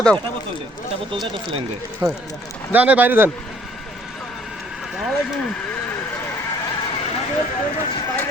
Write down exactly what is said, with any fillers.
দাও এটা বোতল দে এটা বোতল দে তো স্যালাইন দে হ্যাঁ যান এই বাইরে যান আসসালামু আলাইকুম